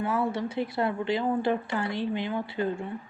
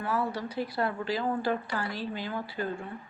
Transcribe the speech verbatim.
Aldım. Tekrar buraya on dört tane ilmeğimi atıyorum.